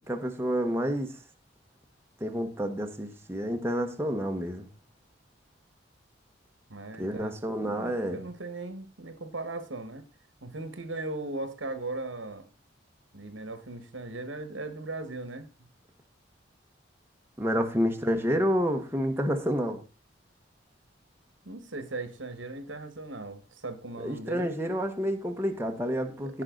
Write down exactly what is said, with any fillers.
que a pessoa mais tem vontade de assistir é internacional mesmo. Mas, Porque o é, nacional é. Não tem nem, nem comparação, né? Um filme que ganhou o Oscar agora de melhor filme estrangeiro é, é do Brasil, né? Melhor filme estrangeiro ou filme internacional? Não sei se é estrangeiro ou internacional. Tu sabe como é o nome dele? Estrangeiro eu acho meio complicado, tá ligado? Porque